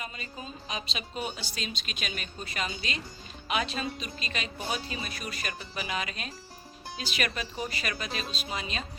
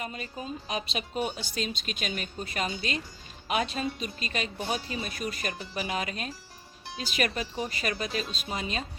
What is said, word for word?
अस्सलामुअलैकुम, आप सबको असीम्स किचन में खुश आमदीद। आज हम तुर्की का एक बहुत ही मशहूर शरबत बना रहे हैं। इस शरबत को शरबत उस्मानिया